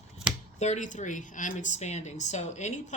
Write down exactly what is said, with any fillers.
thirty-three, I'm expanding. So any